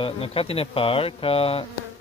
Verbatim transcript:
Në katin e parë ka